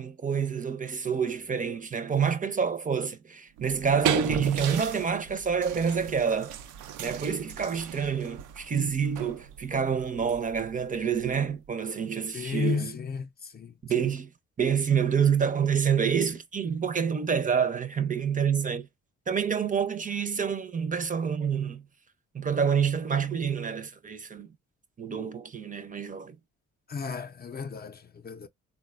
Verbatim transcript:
coisas ou pessoas diferentes, né? Por mais pessoal que fosse. Nesse caso, eu entendi que é uma temática só e apenas aquela, né? Por isso que ficava estranho, esquisito, ficava um nó na garganta, às vezes, né? Quando assim, a gente Sim, assistia. sim, sim. Bem, bem assim, meu Deus, o que está acontecendo é isso? E por que é tão pesado, né? É bem interessante. Também tem um ponto de ser um, perso- um, um protagonista masculino, né? Dessa vez, mudou um pouquinho, né? Mais jovem. É, é verdade, é verdade.